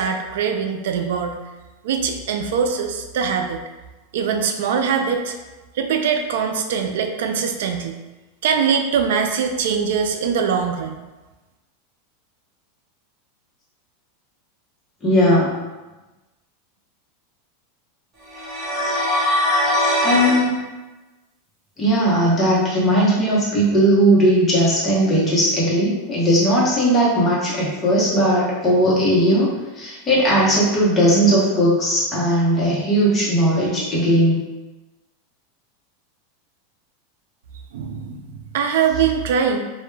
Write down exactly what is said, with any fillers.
start craving the reward, which enforces the habit. Even small habits, repeated constant like consistently, can lead to massive changes in the long run. Yeah, and yeah, that reminds me of people who read just ten pages a day. It does not seem like much at first, but over a year, it adds up to dozens of books and a huge knowledge again. I have been trying